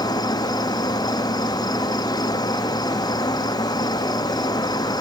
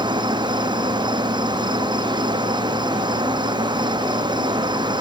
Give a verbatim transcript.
(no speech)